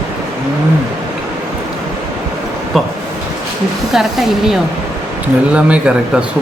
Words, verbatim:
உப்பு கரெக்டாக இல்லையோ? எல்லாமே கரெக்டாக.